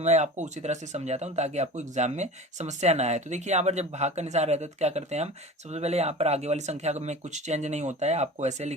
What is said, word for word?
मैं आपको उसी तरह से समझाता हूँ ताकि आपको एग्जाम में समस्या ना आए। तो देखिए यहाँ पर जब भाग का निशान रहता है तो क्या करते हैं हम, सबसे पहले यहाँ पर आगे वाली संख्या में कुछ चेंज नहीं होता है, आपको ऐसे